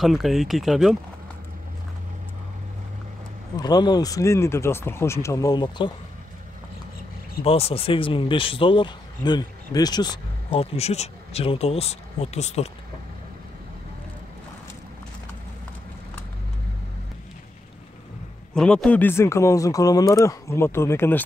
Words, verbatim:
Қанқай екі кәбем. Роман Слинни деп жастыр қошынша малыматқа. Басы сегіз мың бес жүз доллар, нөл беш жүз алтымыш үч жыйырма тогуз отуз төрт. Урматтуу биздин каналыбыздын көрөрмандары, урматтуу мекендештер.